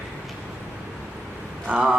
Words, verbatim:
Uh,